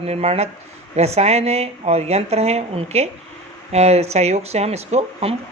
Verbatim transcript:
निर्माणक रसायन हैं और यंत्र हैं, उनके सहयोग से हम इसको हम